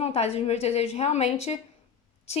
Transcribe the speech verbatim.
vontade, os meus desejos realmente